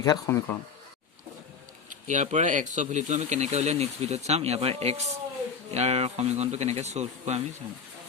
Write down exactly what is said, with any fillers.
ঘাত সমীকৰণ ইয়াৰ পৰা x ৰ ভ্যালুটো আমি কেনেকৈ উলিয়াই নেক্সট ভিডিঅ'ত চাম ইয়াৰ পৰা x ইয়াৰ সমীকৰণটো কেনেকৈ সলভ কৰা আমি চাম